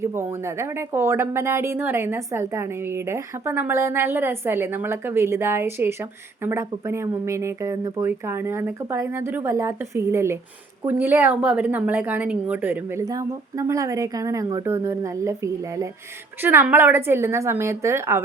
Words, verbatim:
പോകുന്നത്. അവിടെ കോടമ്പനാടി എന്ന് പറയുന്ന സ്ഥലത്താണ് വീട്. അപ്പോൾ നമ്മൾ നല്ല രസമല്ലേ, നമ്മളൊക്കെ വലുതായ ശേഷം നമ്മുടെ അപ്പൂപ്പനെയും അമ്മൂമ്മേനെയൊക്കെ ഒന്ന് പോയി കാണുക എന്നൊക്കെ പറയുന്നത് അതൊരു വല്ലാത്ത ഫീലല്ലേ. കുഞ്ഞിലേ ആകുമ്പോൾ അവർ നമ്മളെ കാണാൻ ഇങ്ങോട്ട് വരും, വലുതാകുമ്പോൾ നമ്മൾ അവരെ കാണാൻ അങ്ങോട്ട് പോകുന്ന ഒരു നല്ല ഫീലല്ലേ. പക്ഷെ നമ്മളവിടെ ചെല്ലുന്ന സമയത്ത്